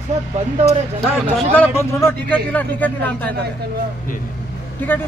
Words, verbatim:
ಬಂದವರೇ ಜನಗಳು ಬಂದ್ರು ಟಿಕೆಟ್ ಇಲ್ಲ ಟಿಕೆಟ್ ಇಲ್ಲ ಅಂತ ಇದ್ದಾರೆ. ಟಿಕೆಟ್